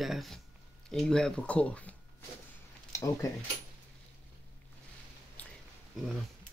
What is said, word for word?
death and you have a cough. Okay. Well,